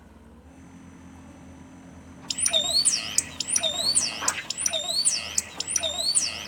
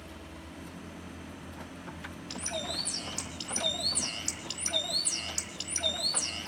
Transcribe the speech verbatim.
(no speech)